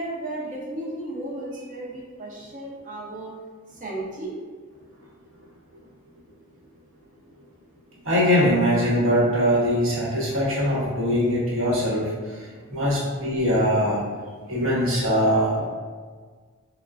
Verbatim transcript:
were definitely moments where we question our sanity. I can imagine, but uh, the satisfaction of doing it yourself must be uh, immense. Uh,